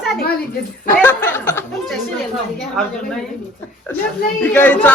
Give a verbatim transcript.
तुमच्या सिरियल मध्ये